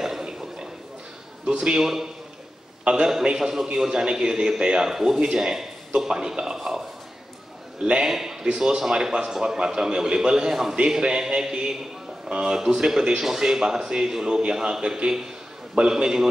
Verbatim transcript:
ठीक होते हैं। दूसरी ओर अगर नई फसलों की ओर जाने के लिए तैयार हो भी जाएं तो पानी का अभाव है। लैंड रिसोर्स हमारे पास बहुत मात्रा में अवेलेबल है। हम देख रहे हैं कि दूसरे प्रदेशों से बाहर से जो लोग यहाँ आकर के बल्क में जिन्होंने